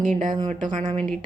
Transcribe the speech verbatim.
ഭംഗിയുണ്ടായിരുന്നു കേട്ടോ കാണാൻ വേണ്ടിയിട്ട്.